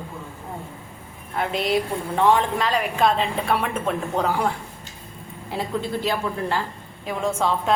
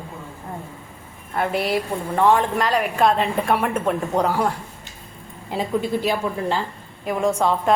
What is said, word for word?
அப்படியே போட்டு நாலுக்கு மேலே வைக்காதன்ட்டு கமெண்ட் பண்ணிட்டு போகிறான் அவன். எனக்கு குட்டி குட்டியாக போட்டுருந்தேன், எவ்வளோ சாஃப்டாக